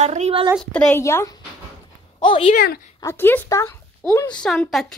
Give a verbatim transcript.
Arriba la estrella. Oh, y vean, aquí está un Santa Claus.